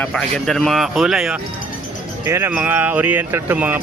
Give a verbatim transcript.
Napakaganda ng mga kulay, oh. Ayan ang mga oriental to, mga